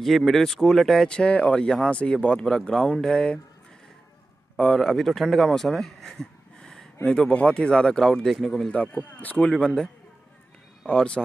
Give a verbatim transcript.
ये middle school attach है और यहाँ से ये बहुत बड़ा ग्राउंड है। और अभी तो ठंड का मौसम है नहीं तो बहुत ही ज़्यादा क्राउड देखने को मिलता है आपको। स्कूल भी बंद है और